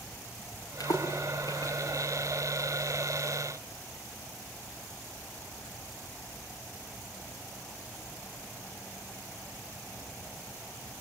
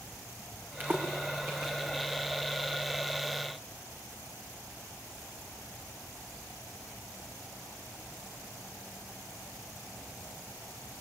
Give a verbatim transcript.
(no speech)